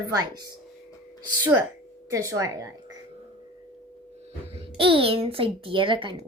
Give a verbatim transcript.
device. So, dis wat hy like. En sy deure kan